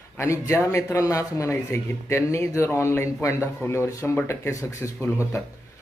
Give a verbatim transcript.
आणि ज्या मित्रांना असं म्हणायचं आहे की त्यांनी जर ऑनलाईन पॉईंट दाखवल्यावर शंभर टक्के सक्सेसफुल होतात,